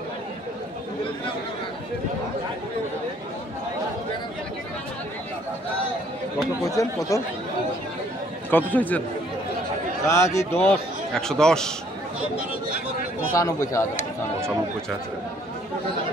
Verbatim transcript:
কত কইছেন? কত কত চাইছেন? রাজি দশ একশো দশ পঁচানব্বই পঁচানব্বই আছে।